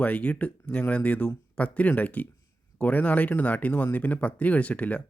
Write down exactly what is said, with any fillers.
വൈകിട്ട് ഞങ്ങൾ എന്ത് ചെയ്തു, പത്തിരി ഉണ്ടാക്കി. കുറേ നാളായിട്ടുണ്ട് നാട്ടിൽ നിന്ന് വന്ന് പിന്നെ പത്തിരി കഴിച്ചിട്ടില്ല.